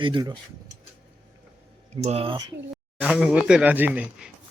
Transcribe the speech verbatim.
এই দুটো বা আমি বলতে রাজি নেই।